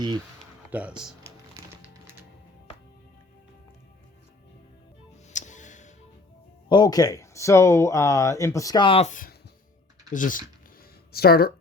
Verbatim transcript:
he does. Okay, so uh, in Pskov, let's just start